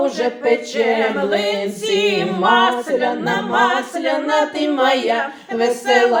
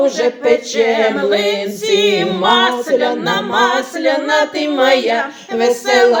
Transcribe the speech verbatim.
Уже печем млинці, масляна, масляна ти моя, весела